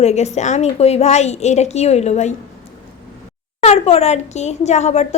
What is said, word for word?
পড়ে গেছে। আমি কই ভাই এটা কি হইলো ভাই, তারপর আর কি যা হবার তো